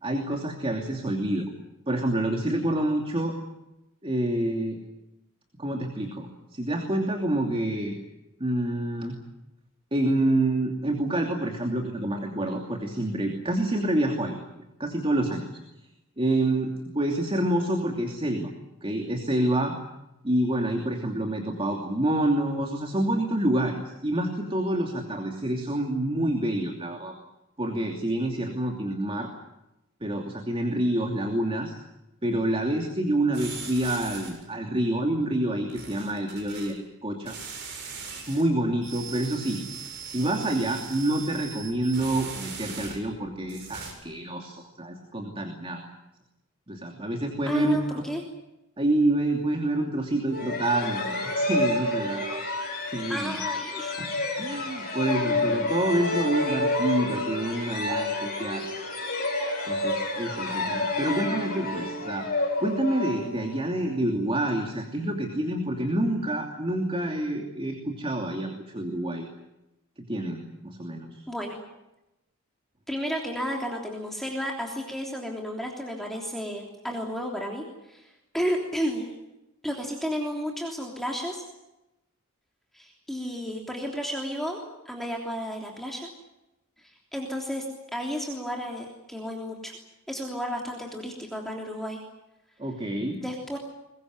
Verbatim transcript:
hay cosas que a veces olvido. Por ejemplo, lo que sí recuerdo mucho, eh, ¿cómo te explico? Si te das cuenta, como que mm, en, en Pucallpa, por ejemplo, que es lo que más recuerdo, porque siempre, casi siempre viajo ahí, casi todos los años, eh, pues es hermoso porque es selva, ¿ok? Es selva. Y bueno, ahí por ejemplo me he topado con monos, o sea, son bonitos lugares. Y más que todo los atardeceres son muy bellos, la verdad. Porque si bien es cierto no tienen mar, pero, o sea, tienen ríos, lagunas, pero la vez que yo una vez fui al, al río, hay un río ahí que se llama el río de Yacocha, muy bonito, pero eso sí, si vas allá, no te recomiendo meterte al río porque es asqueroso, o sea, es contaminado. O sea, a veces puedes ver Ay, no, un, ¿por qué? ahí ve- puedes ver un trocito ahí flotando. Sí, no sé, sí. Ay, Por eso, pero todo dentro de un barquito, así, de una lancha, ya. Entonces, eso, pues, pero cuéntame tú, pues, o sea, cuéntame de, de allá de, de Uruguay, o sea, ¿qué es lo que tienen? Porque nunca, nunca he, he escuchado allá mucho de Uruguay. ¿Qué tienen, más o menos? bueno, primero que nada acá no tenemos selva, así que eso que me nombraste me parece algo nuevo para mí. Lo que sí tenemos mucho son playas y, por ejemplo, yo vivo a media cuadra de la playa, entonces ahí es un lugar eh, que voy mucho. Es un lugar bastante turístico acá en Uruguay. Ok. Después,